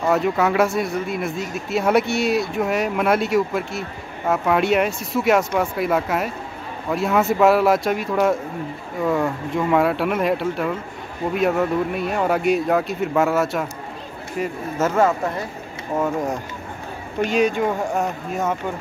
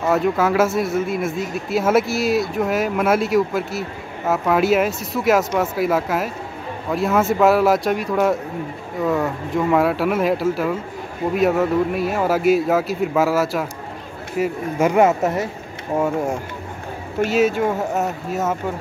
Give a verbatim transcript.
जो कांगड़ा से जल्दी नज़दीक दिखती है। हालांकि ये जो है मनाली के ऊपर की पहाड़ियाँ है, सिस्सू के आसपास का इलाका है। और यहाँ से बारालाचा भी थोड़ा जो हमारा टनल है, अटल टनल, वो भी ज़्यादा दूर नहीं है। और आगे जाके फिर बारालाचा फिर दर्रा आता है। और तो ये जो यहाँ पर